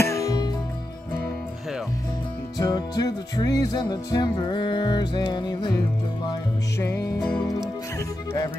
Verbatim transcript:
Hell. He took to the trees and the timbers, and he lived a life of shame. Every